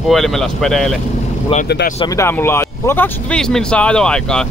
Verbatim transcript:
puhelimella spedeille. Mulla on nyt tässä, mitä mulla on? Mulla on kaksikymmentäviisi minsaa ajoaikaa.